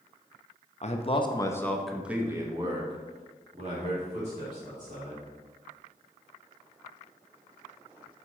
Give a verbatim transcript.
I had lost myself completely in work when I heard footsteps outside.